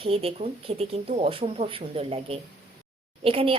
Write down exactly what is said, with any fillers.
খেয়ে দেখুন, খেতে কিন্তু অসম্ভব সুন্দর লাগে। এখানে